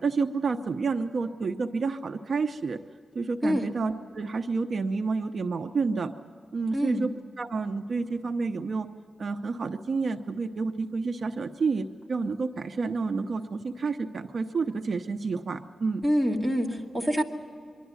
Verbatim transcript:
但是又不知道怎么样能够有一个比较好的开始，所以说感觉嗯到就是还是有点迷茫、有点矛盾的。嗯，所以说不嗯。知道你对这方面有没有，呃，很好的经验，可不可以给我提供一些小小的建议，让我能够改善，让我能够重新开始赶快做这个健身计划？嗯。嗯嗯，我非常